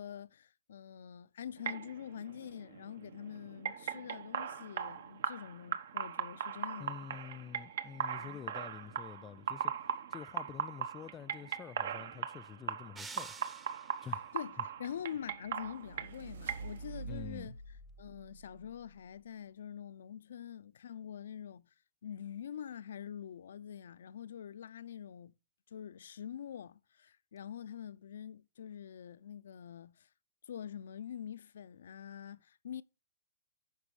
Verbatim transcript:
嗯，安全的居住环境，然后给他们吃的东西，这种的，我觉得是这样的。嗯嗯，你说的有道理，你说的有道理，就是这个话不能那么说，但是这个事儿好像它确实就是这么回事儿。就对，然后马肯定比较贵嘛，我记得就是，嗯嗯，小时候还在就是那种农村看过那种驴嘛，还是骡子呀，然后就是拉那种就是石磨，然后他们不是就是那个做什么玉米粉啊，